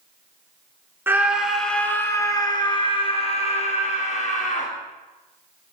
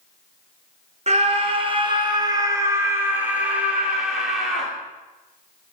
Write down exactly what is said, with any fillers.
(no speech)